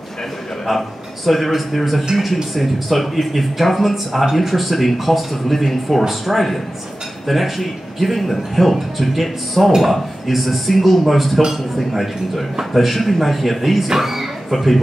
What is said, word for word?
Um, so there is there is a huge incentive. So if, if governments are interested in cost of living for Australians, then actually giving them help to get solar is the single most helpful thing they can do. They should be making it easier for people